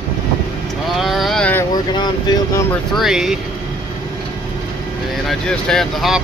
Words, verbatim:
All right, working on field number three. And I just had the hopper